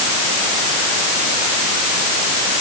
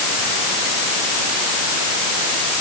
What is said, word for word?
(no speech)